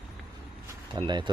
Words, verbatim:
ท่านใด